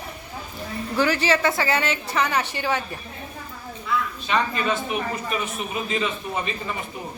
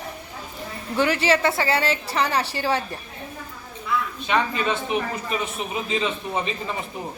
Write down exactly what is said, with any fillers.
गुरुजी आता सगळ्यांना एक छान आशीर्वाद द्या. शांती रस्तु, पुष्ट रस्तु, वृद्धी रस्तु, अभिज्ञानमस्तु.